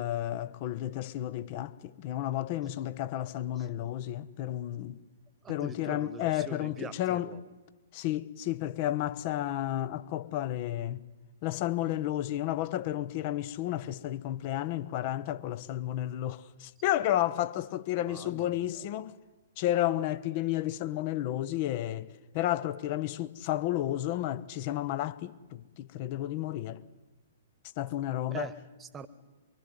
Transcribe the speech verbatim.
eh, col detersivo dei piatti. Perché una volta io mi sono beccata la salmonellosi eh, per un, per un tiram- eh, per un, c'era un, sì, sì, perché ammazza, accoppa le, la salmonellosi. Una volta per un tiramisù, una festa di compleanno in quaranta con la salmonellosi. Io che avevo fatto sto tiramisù buonissimo, c'era un'epidemia di salmonellosi e peraltro tiramisù favoloso, ma ci siamo ammalati tutti, credevo di morire. È stata una roba. Eh, sta